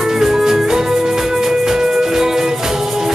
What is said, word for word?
(no speech)